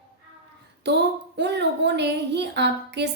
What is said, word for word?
तो उन लोगों ने ही आपके